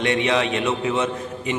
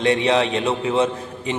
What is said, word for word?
malaria, yellow fever in